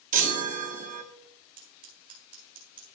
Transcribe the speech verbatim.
(no speech)